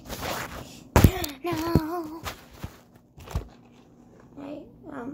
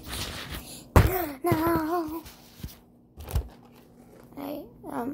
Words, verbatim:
No. I um